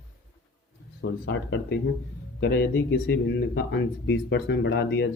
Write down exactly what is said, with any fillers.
Sorry साठ करते हैं। करें यदि किसी भिन्न का अंश बीस परसेंट बढ़ा दिया